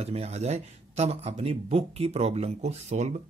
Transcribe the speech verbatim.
में आ जाए तब अपनी बुक की प्रॉब्लम को सोल्व